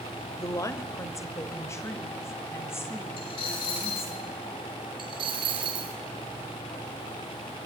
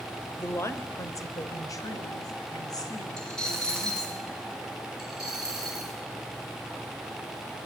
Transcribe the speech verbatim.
The life principle in trees and seeds.